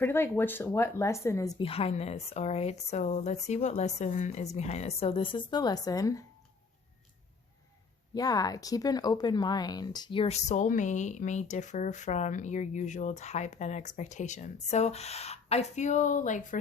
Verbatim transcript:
pretty like which what lesson is behind this. All right, so let's see what lesson is behind this. So this is the lesson. Yeah, keep an open mind. Your soulmate may differ from your usual type and expectations. So I feel like for